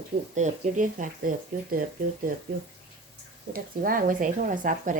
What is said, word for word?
อยู่เติบอยู่เด้อค่ะเติบอยู่เติบอยู่เติบอยู่คือจักสิว่างไว้ใส่โทรศัพท์ก็ได้